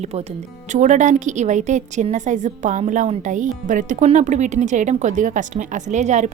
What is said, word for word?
వెళ్ళిపోతుంది. చూడడానికి ఇవైతే చిన్న సైజు పాములా ఉంటాయి. బ్రతికున్నప్పుడు వీటిని చేయడం కొద్దిగా కష్టమే, అసలే జారి